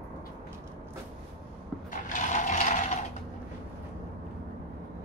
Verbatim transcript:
(no speech)